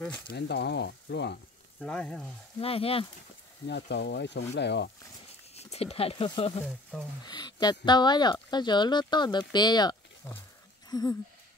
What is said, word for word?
lãnh đạo hả luôn à lái hả lái hả nhà tàu ấy sống lại hả chết đã rồi chặt tàu ấy rồi có chỗ lướt tàu được bê rồi